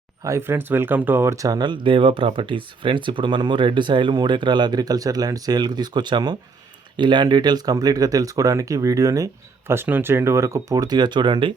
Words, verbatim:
Hi friends, welcome to our channel దేవా properties. Friends, ఇప్పుడు మనము రెడ్ సాయిల్ మూడు ఎకరాల అగ్రికల్చర్ ల్యాండ్ సేల్కి తీసుకొచ్చాము. ఈ ల్యాండ్ డీటెయిల్స్ కంప్లీట్గా తెలుసుకోవడానికి వీడియోని ఫస్ట్ నుంచి ఎండ్ వరకు పూర్తిగా చూడండి.